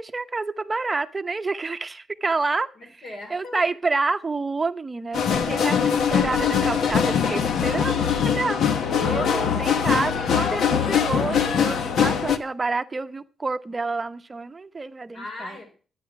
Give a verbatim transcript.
deixei a casa pra barata, né? Já que ela queria ficar lá. É eu saí pra rua, menina. Eu fiquei na desesperada na calçada, fiquei esperando. Eu em casa, quando ele chegou, passou aquela barata e eu vi o corpo dela lá no chão. Eu não entrei pra dentro de casa.